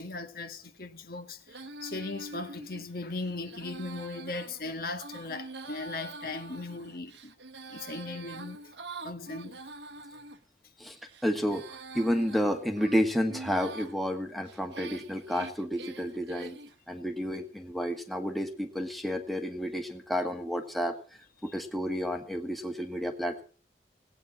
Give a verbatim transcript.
also has secret jokes, sharing small it is wedding, a create memory that's a last li- a lifetime memory. It's an Indian wedding function. Also, even the invitations have evolved and from traditional cards to digital design and video in- invites. Nowadays, people share their invitation card on WhatsApp, put a story on every social media platform